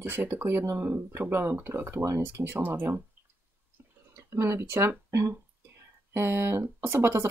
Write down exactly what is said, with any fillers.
Dzisiaj tylko jednym problemem, który aktualnie z kimś omawiam. Mianowicie osoba ta